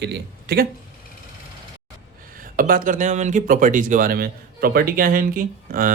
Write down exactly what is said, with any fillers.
के लिए, ठीक है। अब बात करते हैं हम इनकी प्रॉपर्टीज़ के बारे में। प्रॉपर्टी क्या है इनकी,